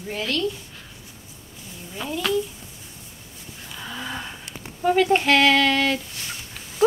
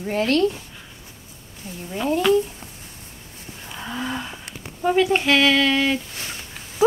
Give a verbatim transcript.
Ready? Are you ready? Over the head.